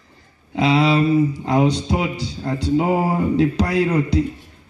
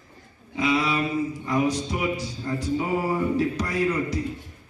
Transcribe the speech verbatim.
Um, I was taught at no the pilot